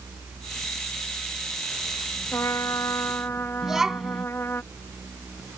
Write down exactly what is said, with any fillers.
Yeah.